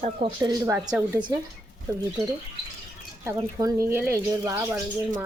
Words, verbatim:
তার ককটেলের বাচ্চা উঠেছে তো ভিতরে। এখন ফোন নিয়ে গেলে এই যে ওর বাবা আর ওই যে মা